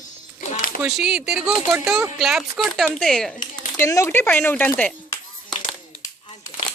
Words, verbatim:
ఖుషి తిరుగు కొట్టు, క్లాప్స్ కొట్టు, అంతే. కింద ఒకటి పైన ఒకటి అంతే.